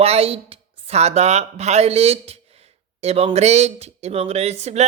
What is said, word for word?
White সাদা, violet এবং red এবং রয়েছে ব্ল্যাক।